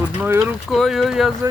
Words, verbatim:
Одною рукою я за